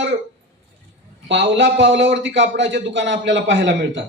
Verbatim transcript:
पावला पावलावरती कापडाचे दुकान आपल्याला पाहायला मिळतात.